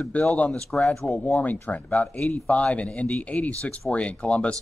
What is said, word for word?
build on this gradual warming trend. About eighty-five in Indy, eighty-six for you in Columbus.